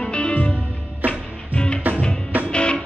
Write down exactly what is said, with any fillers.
(no speech)